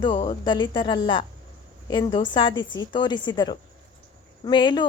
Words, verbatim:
ಇದು ದಲಿತರಲ್ಲ ಎಂದು ಸಾಧಿಸಿ ತೋರಿಸಿದರು. ಮೇಲು